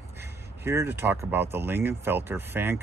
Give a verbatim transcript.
Here to talk about the Lingenfelter fan